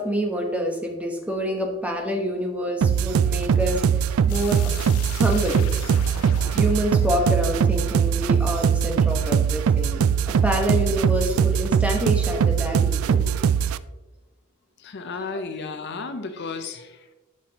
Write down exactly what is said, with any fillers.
Me wonders if discovering a parallel universe would make us more humble. Humans walk around thinking we are the center of everything. A parallel universe would instantly shatter that ego. Ah, yeah, because